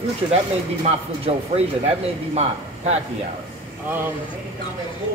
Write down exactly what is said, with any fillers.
future, that may be my Joe Frazier. That may be my Pacquiao. Um,